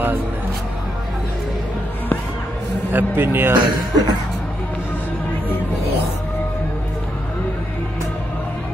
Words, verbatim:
Happy new year.